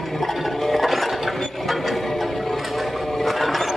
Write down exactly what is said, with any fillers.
(no speech)